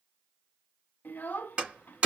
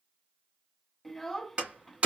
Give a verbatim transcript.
No.